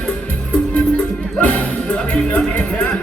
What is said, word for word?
เหลืออีกเหลืออีกนะ